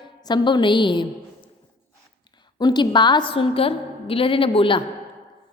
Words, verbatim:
संभव नहीं है। उनकी बात सुनकर गिलहरी ने बोला,